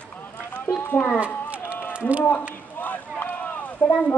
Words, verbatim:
ピッチャー、美濃背番号